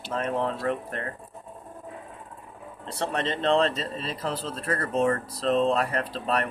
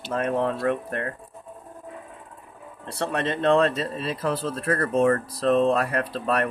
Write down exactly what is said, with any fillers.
nylon rope there. It's something I didn't know. It, didn't, it comes with the trigger board, so I have to buy one.